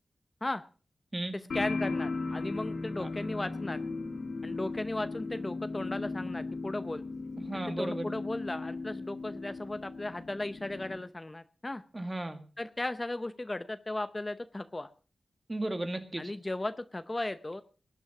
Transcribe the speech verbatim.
हां, हं. ते स्कॅन करणार आणि मग ते हां. डोक्याने वाचणार आणि डोक्याने वाचून ते डोकं तोंडाला सांगणार, की पुढं बोल आणि ते हां, तोंड बरोबर. पुढं बोलला आणि प्लस डोकं त्यासोबत आपल्या हाताला इशारे करायला सांगणार. हां, हां. तर त्या सगळ्या गोष्टी घडतात तेव्हा आपल्याला येतो थकवा. बरोबर, नक्कीच. आणि जेव्हा तो थकवा येतो